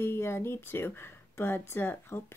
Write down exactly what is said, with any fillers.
uh, need to, but uh, hope